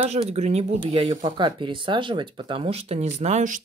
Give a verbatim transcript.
Пересаживать, говорю, не буду я ее пока пересаживать, потому что не знаю, что